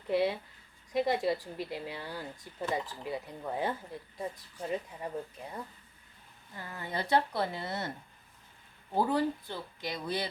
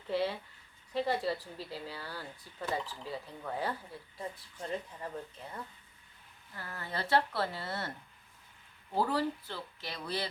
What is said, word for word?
이렇게 세 가지가 준비되면 지퍼 달 준비가 된 거예요. 이제부터 지퍼를 달아볼게요. 아, 여자 거는 오른쪽에 위에